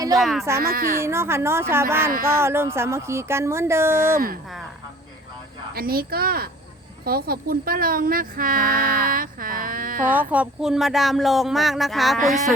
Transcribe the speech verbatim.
เริ่มสามัคคีเนาะค่ะเนาะชาวบ้านก็เริ่มสามัคคีกันเหมือนเดิมอันนี้ก็ขอขอบคุณป้ารองนะคะขอขอบคุณมาดามรองมากนะคะคุณ